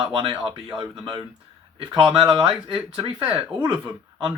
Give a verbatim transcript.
one eight R B O the moon. If Carmelo, I, it, to be fair, all of them.